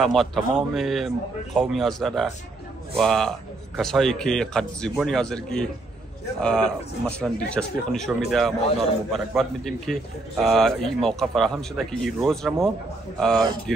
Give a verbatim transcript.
ما تمام قومی آذر و کسایی که قد زبان آذرگی مثلا دلچسپی خود نشون میده، ما اونا رو مبارکباد میدیم که این موقع فراهم شده که این روز رو ما